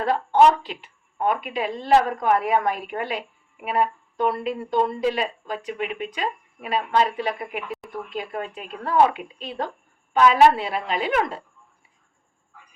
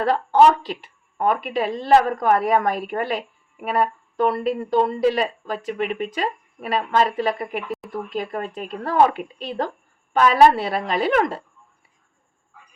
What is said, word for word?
Orchid. Orchid എല്ലാവർക്കും അറിയാമായിരിക്കും അല്ലേ? ഇങ്ങനെ തൊണ്ടി തൊണ്ടില് വെച്ച് പിടിപ്പിച്ച് ഇങ്ങനെ മരത്തിലൊക്കെ കെട്ടി തൂക്കിയൊക്കെ വെച്ചേക്കുന്ന ഓർക്കിഡ്. ഇതും പല നിറങ്ങളിലുണ്ട്.